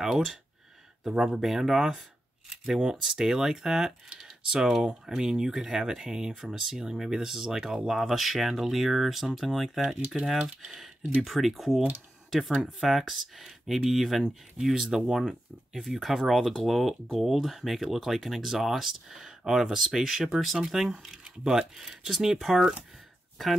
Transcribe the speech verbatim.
out the rubber band off, they won't stay like that. So, I mean, you could have it hanging from a ceiling. Maybe this is like a lava chandelier or something like that you could have. It'd be pretty cool. Different effects. Maybe even use the one, if you cover all the glow gold, make it look like an exhaust out of a spaceship or something. But just neat part. Kind